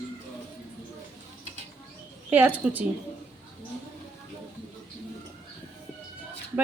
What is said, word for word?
পেঁয়াজ কুচি।